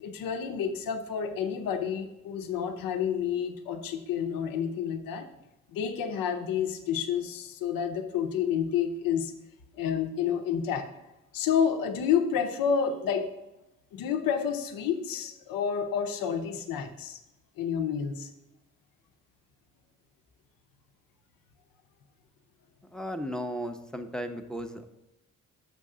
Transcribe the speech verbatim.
It really makes up for anybody who's not having meat or chicken or anything like that. They can have these dishes so that the protein intake is, um, you know, intact. So, uh, do you prefer like do you prefer sweets or or salty snacks in your meals? Uh, no, sometime because